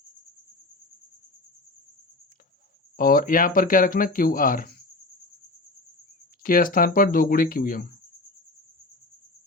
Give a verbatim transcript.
और यहाँ पर क्या रखना, क्यू आर के स्थान पर दो गुणे क्यू एम।